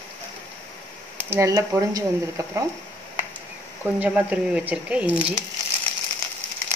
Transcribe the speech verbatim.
நல்லா பொரிஞ்சு வந்ததுக்கப்புறம் கொஞ்சமாக துருவி வச்சுருக்க இஞ்சி,